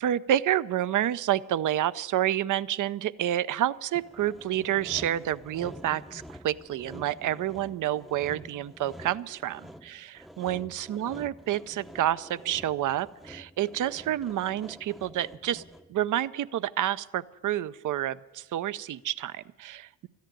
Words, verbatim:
For bigger rumors like the layoff story you mentioned, it helps if group leaders share the real facts quickly and let everyone know where the info comes from. When smaller bits of gossip show up, it just reminds people that just remind people to ask for proof or a source each time.